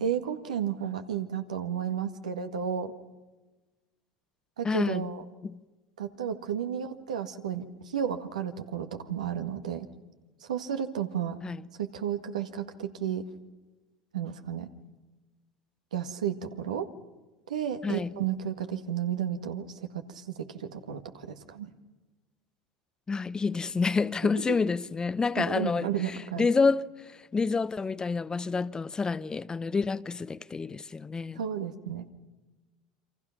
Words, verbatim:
英語圏の方がいいなとは思いますけれど、だけはい。ど、例えば国によってはすごい費用がかかるところとかもあるので、そうするとまあ、はい。そういう教育が比較的、なんですかね、安いところではい。英語の教育ができて、のびのびと生活できるところとかですかね。あ、いいですね。楽しみですね。なんか、あの、あるのかかる。リゾート、リゾートみたいな場所だと、さらに、あの、リラックスできていいですよね。そうですね。